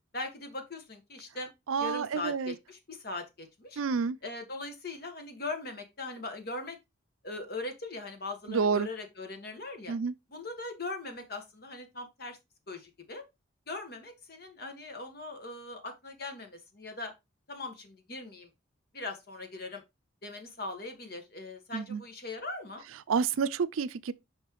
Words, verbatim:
Belki de bakıyorsun ki, işte, yarım A, saat evet. geçmiş, bir saat geçmiş. Hıı. Eee, dolayısıyla, hani, görmemek de, hani, ba görmek, ö öğretir ya, hani, bazıları Doğru. görerek öğrenirler Hı ya, hı. bunda da görmemek aslında, hani, tam ters psikoloji gibi. Görmemek senin, hani, onu, ııı, aklına gelmemesini ya da "Tamam, şimdi girmeyeyim, biraz sonra girerim." demeni sağlayabilir. Eee, Hı sence hı. bu işe yarar mı? Aslında çok iyi fikir.